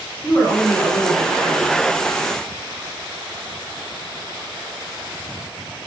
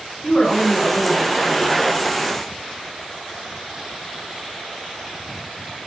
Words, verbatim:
You were only a little bit funny.